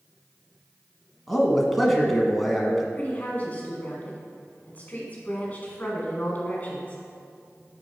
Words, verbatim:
Oh, with pleasure, dear boy. I Pretty houses stood round it, and streets branched from it in all directions.